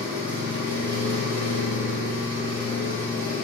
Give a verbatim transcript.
(no speech)